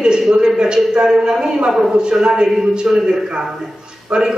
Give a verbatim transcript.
Si potrebbe accettare una minima proporzionale riduzione del canone.